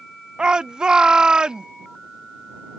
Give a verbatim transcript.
Advance!